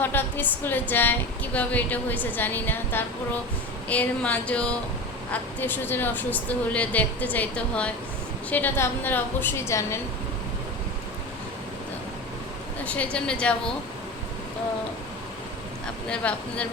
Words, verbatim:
হঠাৎ স্কুলে যায়, কিভাবে এটা হয়েছে জানি না। তারপরও এর মাঝেও আত্মীয় স্বজন অসুস্থ হলে দেখতে যাইতে হয়, সেটা তো আপনারা অবশ্যই জানেন। সেই জন্য যাবো। তো আপনার আপনাদের